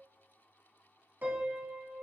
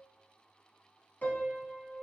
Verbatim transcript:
(no speech)